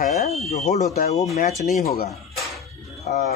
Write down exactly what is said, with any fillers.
है जो होल्ड होता है वो मैच नहीं होगा।